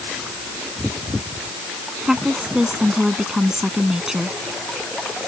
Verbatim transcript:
Practice this until it becomes second nature.